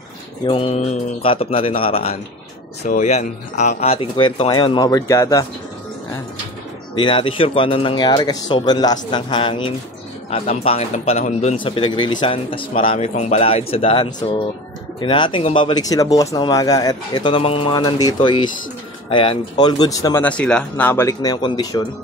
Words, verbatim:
yung cut-off natin nakaraan. So yan, ang ating kwento ngayon mga barkada. Hindi natin sure kung anong nangyari kasi sobrang lakas ng hangin at ang pangit ng panahon dun sa pinag-releasan, tas marami pang balakid sa daan. So tingnan natin kung babalik sila bukas na umaga. At ito namang mga nandito is ayan, all goods naman na sila, nakabalik na yung kondisyon.